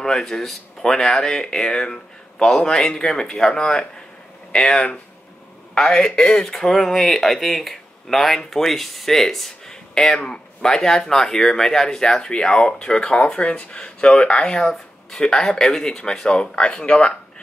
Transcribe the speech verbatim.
I'm gonna just point at it and follow my Instagram if you have not. And I it is currently, I think, nine forty-six, and my dad's not here. My dad is actually out to a conference, so I have to I have everything to myself. I can go out